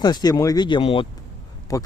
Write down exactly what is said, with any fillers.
Мы видим вот